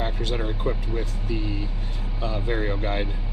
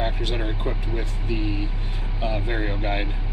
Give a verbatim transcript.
tractors that are equipped with the uh, Vario guide.